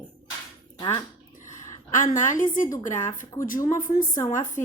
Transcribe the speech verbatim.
tá? Análise do gráfico de uma função afim